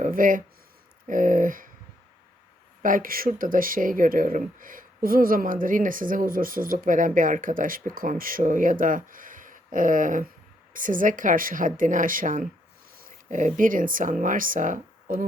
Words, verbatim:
Ve e, belki şurada da şey görüyorum. Uzun zamandır yine size huzursuzluk veren bir arkadaş, bir komşu ya da e, size karşı haddini aşan e, bir insan varsa onun